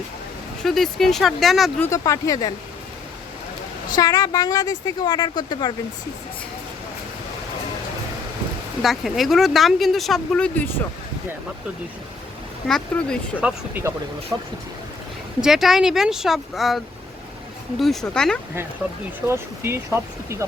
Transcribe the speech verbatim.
শুধু স্ক্রিনশট দেন আর দ্রুত পাঠিয়ে দেন। সারা বাংলাদেশ থেকে অর্ডার করতে পারবেন। দেখেন এগুলোর দাম কিন্তু সবগুলোই দুইশো। হ্যাঁ মাত্র দুইশো, মাত্র দুইশো। সব সুতি কাপড়, এগুলো সব সুতি, যেটাই নেবেন সব দুইশো, তাই না? হ্যাঁ সব দুইশো, সুতি, সব সুতি কাপড়।